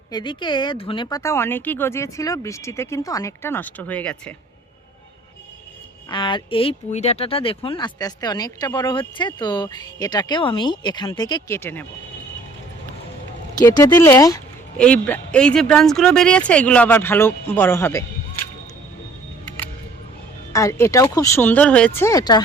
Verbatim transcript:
এদিকে ধনেপাতা অনেকই গজিয়েছিল, বৃষ্টিতে কিন্তু অনেকটা নষ্ট হয়ে গেছে। আর এই পুঁই ডাঁটাটা দেখুন আস্তে আস্তে অনেকটা বড় হচ্ছে, তো এটাকেও আমি এখান থেকে কেটে নেব। কেটে দিলে এই এই যে ব্রাঞ্চগুলো বেরিয়েছে এগুলো আবার ভালো বড় হবে। আর এটাও খুব সুন্দর হয়েছে, এটা